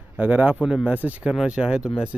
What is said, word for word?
अगर आप उन्हें मैसेज करना चाहें तो मैसेज